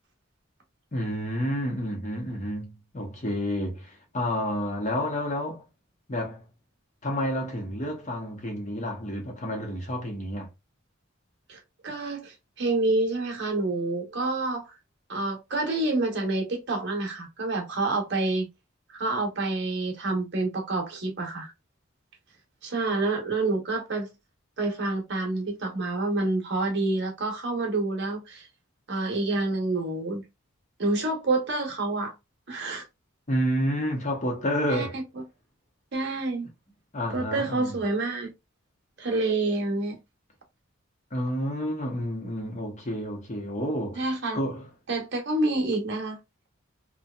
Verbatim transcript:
อืมอืมฮึอืมฮึโอเคเอ่อแล้วแล้วแล้วแบบทำไมเราถึงเลือกฟังเพลงนี้ล่ะหรือแบบทำไมเราถึงชอบเพลงนี้อ่ะก็เพลงนี้ใช่ไหมคะหนูก็เออก็ได้ยินมาจากใน ติ๊กต็อก นั่นแหละค่ะก็แบบเขาเอาไปเขาเอาไปทำเป็นประกอบคลิปอะค่ะใช่แล้วแล้วหนูก็ไปไปฟังตาม ติ๊กต็อก มาว่ามันเพราะดีแล้วก็เข้ามาดูแล้วเอ่ออีกอย่างหนึ่งหนูหนูชอบโปสเตอร์เขาอะ อืมชอบโปสเตอร์ ใช่ใช่อ่าฮะโปสเตอร์เขาสวยมากทะเลอย่างเงี้ย อืมอืมอืมโอเคโอเคโอ้ใช่ค่ะเออแต่แต่ก็มีอีกนะคะ